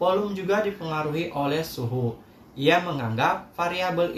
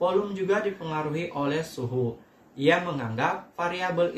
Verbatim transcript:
Volume juga dipengaruhi oleh suhu. Ia menganggap variabel